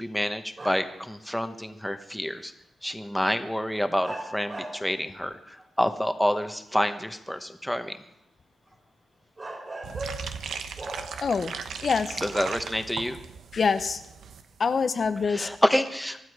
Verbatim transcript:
be managed by confronting her fears. She might worry about a friend betraying her, although others find this person charming. Oh, yes, Does that resonate to you? yes. I always have this. Okay,